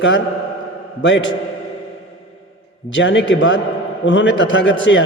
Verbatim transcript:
car बैठ जाने के बाद उन्होंने तथागत से